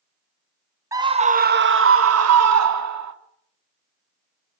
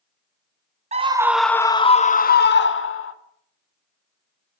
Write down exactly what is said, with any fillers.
(no speech)